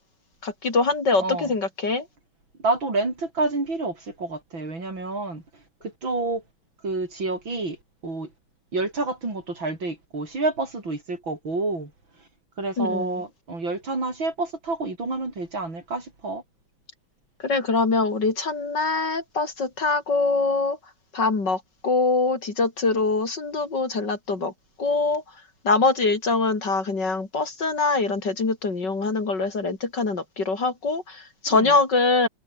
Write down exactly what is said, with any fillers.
같기도 한데 어떻게 어, 생각해? 나도 렌트까진 필요 없을 것 같아. 왜냐면 그쪽 그 지역이 뭐 열차 같은 것도 잘 돼 있고 시외버스도 있을 거고 음. 그래서 어, 열차나 시외버스 타고 이동하면 되지 않을까 싶어. 그래, 그러면 우리 첫날 버스 타고 밥 먹고 디저트로 순두부 젤라또 먹고 나머지 일정은 다 그냥 버스나 이런 대중교통 이용하는 걸로 해서 렌트카는 없기로 하고 응, 저녁은